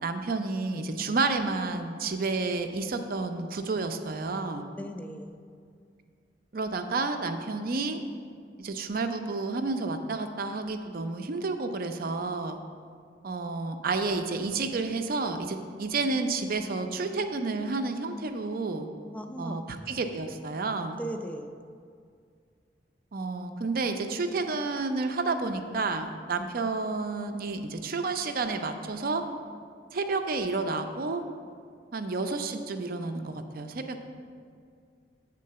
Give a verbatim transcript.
남편이 이제 주말에만 집에 있었던 구조였어요. 네네. 그러다가 남편이 이제 주말 부부하면서 왔다 갔다 하기도 너무 힘들고 그래서 어 아예 이제 이직을 해서 이제 이제는 집에서 출퇴근을 하는 형태로 어 아. 바뀌게 되었어요. 네네. 어 근데 이제 출퇴근을 하다 보니까 남편이 이제 출근 시간에 맞춰서 새벽에 일어나고 한 여섯 시쯤 일어나는 것 같아요, 새벽